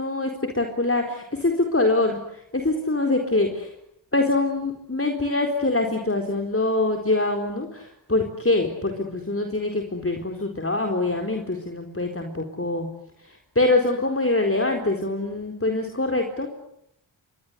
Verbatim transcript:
no, espectacular, ese es tu color, ese es tu no sé qué. Pues son mentiras que la situación lo lleva a uno. ¿Por qué? Porque pues uno tiene que cumplir con su trabajo, obviamente, usted no puede tampoco, pero son como irrelevantes, son, pues no es correcto